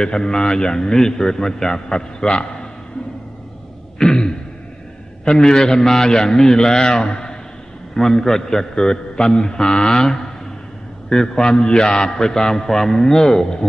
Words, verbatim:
เวทนาอย่างนี้เกิดมาจากผัสสะ ท่านมีเวทนาอย่างนี้แล้วมันก็จะเกิดตัณหาคือความอยากไปตามความโง่